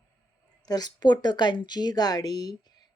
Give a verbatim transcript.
तर स्फोटकांची गाडी